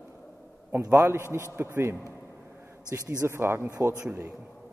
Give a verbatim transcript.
und wahrlich nicht bequem, sich diese Fragen vorzulegen.